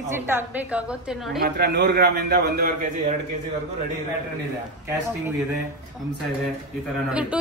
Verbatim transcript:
Visit ಆಗ್ಬೇಕಾಗುತ್ತೆ ನೋಡಿ. ಮಾತ್ರ ನೂರು ಗ್ರಾಮ್ ಇಂದ ಒಂದೂವರೆ ಕೆಜಿ ಎರಡು ಕೆಜಿ ವರೆಗೂ ರೆಡಿ ಪ್ಯಾಟರ್ನ್ ಇದೆ. ಕ್ಯಾಸ್ಟಿಂಗ್ ಇದೆ, ಹಂಸ ಇದೆ, ಈ ತರ ನೋಡಿ.